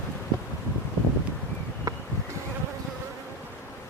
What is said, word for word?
(no speech)